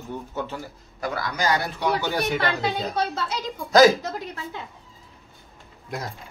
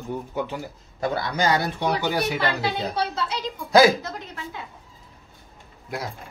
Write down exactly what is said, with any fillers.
group करथन तापर हमें अरेंज कोन करिया सेटा हमें देखा हे देखा